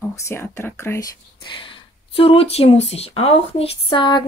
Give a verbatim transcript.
Auch sehr ertragreich. Zu Rottier muss ich auch nichts sagen.